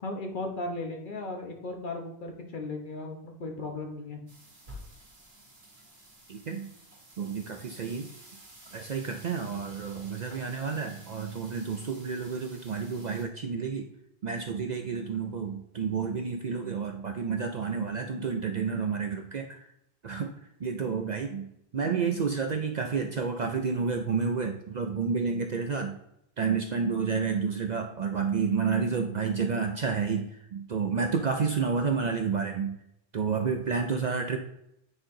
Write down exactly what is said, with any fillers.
हम एक और कार ले लेंगे और एक और कार बुक करके चल लेंगे, और कोई प्रॉब्लम नहीं है। ठीक है, तो भी काफ़ी सही है, ऐसा ही करते हैं और मज़ा भी आने वाला है। और तुम अपने दोस्तों को ले लोगे तो फिर तुम्हारी भी वाइब अच्छी मिलेगी, मैच होती रहेगी तो तुम लोग को तुम बोर भी नहीं फील होगे, और बाकी मज़ा तो आने वाला है। तुम तो इंटरटेनर हो हमारे ग्रुप के ये तो होगा ही। मैं भी यही सोच रहा था कि काफ़ी अच्छा हुआ, काफ़ी दिन हो गए घूमे हुए, मतलब घूम भी लेंगे तेरे साथ, टाइम स्पेंड भी हो जाएगा एक दूसरे का। और बाकी मनाली तो भाई जगह अच्छा है ही, तो मैं तो काफ़ी सुना हुआ था मनाली के बारे में। तो अभी प्लान तो सारा ट्रिप